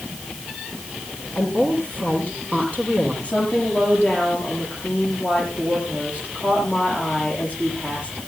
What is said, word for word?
An old fright ought to realize. Something low down on the clean white board post caught my eye as we passed